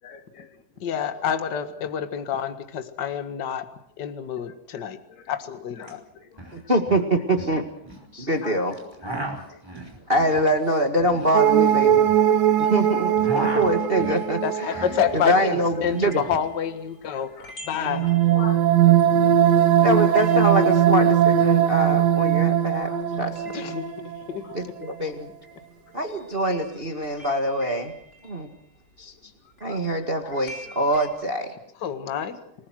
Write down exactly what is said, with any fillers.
Yeah, I would have, it would have been gone because I am not in the mood tonight. Absolutely not. Good deal. I had to let her know that that don't bother me, baby. Poor nigga. That's it. Protect If my I ain't peace. no Into the nigga. hallway you go. Bye. That was that sounded like a smart decision uh, on your behalf, Josh. Good deal, baby. How you doing this evening, by the way? Hmm. I ain't heard that voice all day. Oh, mine?